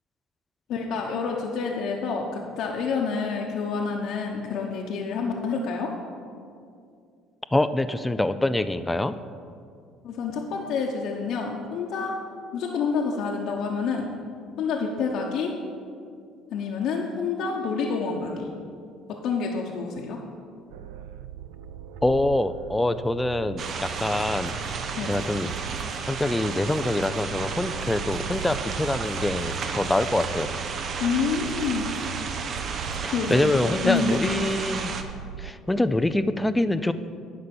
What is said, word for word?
저희가 여러 주제에 대해서 각자 의견을 교환하는 그런 얘기를 한번 해볼까요? 어, 네, 좋습니다. 어떤 얘기인가요? 우선 첫 번째 주제는요. 혼자, 무조건 혼자서 가야 된다고 하면은 혼자 뷔페 가기 아니면은 혼자 놀이공원 가기. 어떤 게 더 좋으세요? 어, 어, 저는 약간 제가 네. 좀 성격이 내성적이라서 저는 혼, 그래도 혼자 뷔페 가는 게 더 나을 것 같아요. 음, 그, 왜냐면 혼자 네. 놀이, 혼자 놀이기구 타기는 좀